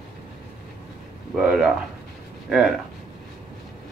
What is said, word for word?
But, uh, yeah.